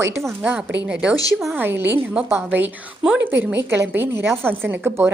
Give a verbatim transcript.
போயிட்டு வாங்க அப்படின்னு சிவா, அயலி, நம்ம பாவை மூணு பேருமே கிளம்பி நேரா ஃபங்க்ஷனுக்கு போகிறாங்க.